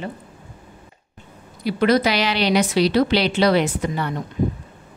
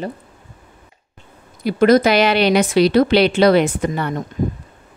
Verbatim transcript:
ఇప్పుడు తయారైన స్వీటు ప్లేట్లో వేస్తున్నాను.